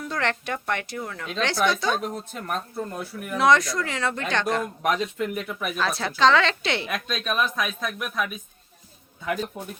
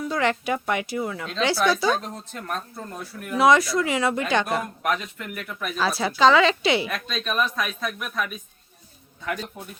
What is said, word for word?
সুন্দর একটা পার্টি ওড়না। প্রাইস কত? এটা হচ্ছে মাত্র নয়শো নিরানব্বই টাকা। একদম বাজেট ফ্রেন্ডলি একটা প্রাইসে পাচ্ছেন। আচ্ছা, কালার একটাই একটাই কালার, সাইজ থাকবে থার্টি থার্টি ফর্টি